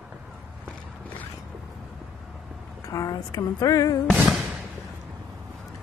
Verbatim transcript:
Cars coming through.